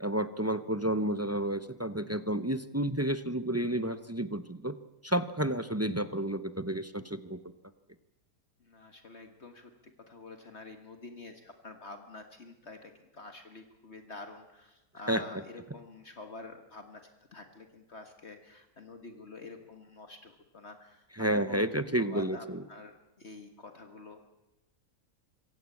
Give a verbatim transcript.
আ বর্তমান প্রজন্ম যারা রয়েছে তাদেরকে একদম স্কুল থেকে শুরু করে ইউনিভার্সিটি পর্যন্ত সবখানে আসলে এই ব্যাপারগুলোকে তাদেরকে সচেতন করতে হবে। না আসলে একদম সত্যি কথা বলেছেন। আর এই নদী নিয়ে যে আপনার ভাবনা চিন্তা এটা কিন্তু আসলেই খুবই দারুণ। আ এরকম সবার ভাবনা চিন্তা থাকলে কিন্তু আজকে আ নদীগুলো এরকম নষ্ট হতো না। হ্যাঁ, আপনাকে হ্যাঁ, অনেক এটা ঠিক ধন্যবাদ বলেছেন। আপনার এই কথাগুলো